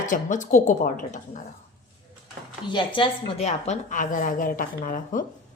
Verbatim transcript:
चम्मच cocoa powder टाकणार आहोत. याच्याच मध्ये आपण आगर आगर टाकणार आहोत.